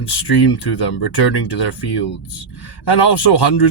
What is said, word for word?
streamed to them, returning to their fields, and also hundreds